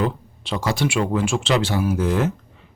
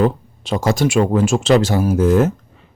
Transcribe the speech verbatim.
자, 같은 쪽 왼쪽 잡이 상대